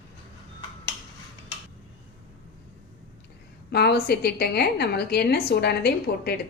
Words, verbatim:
மாவு சேர்த்திட்டேங்க. நம்மளுக்கு எண்ணெய் சூடானதையும் போட்டு எடுத்து